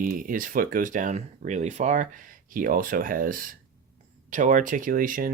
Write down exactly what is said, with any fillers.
He, his foot goes down really far. He also has toe articulation.